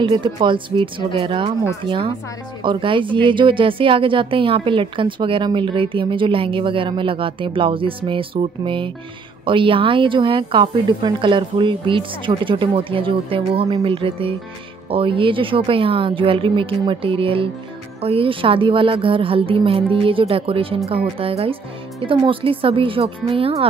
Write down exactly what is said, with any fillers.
मिल रहे थे Perl sweets वगैरह, मोतियाँ। और गाइज ये जो जैसे आगे जाते हैं यहाँ पे लटकन्स वगैरह मिल रही थी हमें, जो लहंगे वगैरह में लगाते हैं, ब्लाउजेस में, सूट में। और यहाँ ये जो है काफ़ी डिफरेंट कलरफुल बीड्स, छोटे छोटे मोतियाँ जो होते हैं वो हमें मिल रहे थे। और ये जो शॉप है यहाँ ज्वेलरी मेकिंग मटेरियल। और ये जो शादी वाला घर, हल्दी मेहंदी, ये जो डेकोरेशन का होता है गाइस, ये तो मोस्टली सभी शॉप्स में यहाँ